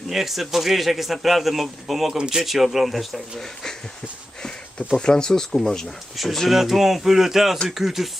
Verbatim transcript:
Nie chcę powiedzieć, jak jest naprawdę, bo mogą dzieci oglądać, także... To po francusku można. Je l'attends un peu le temps, c'est que